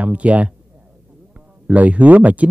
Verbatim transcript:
ông cha. Lời hứa mà chính